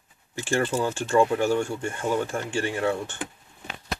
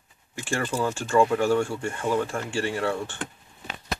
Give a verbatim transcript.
Be careful not to drop it, otherwise it'll be a hell of a time getting it out.